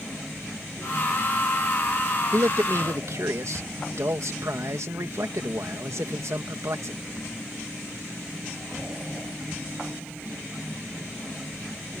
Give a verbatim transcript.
He looked at me with a curious, dull surprise and reflected a while as if in some perplexity.